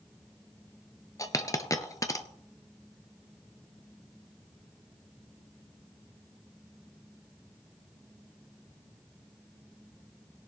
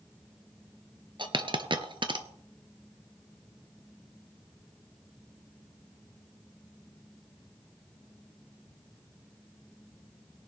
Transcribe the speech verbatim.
(no speech)